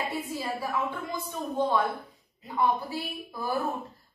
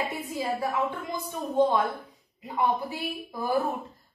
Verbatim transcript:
that is here, the outermost wall of the uh, root